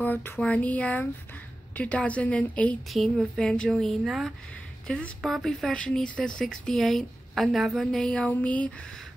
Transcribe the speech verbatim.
twentieth, two thousand eighteen with Angelina. This is Barbie Fashionista sixty-eight, another Naomi.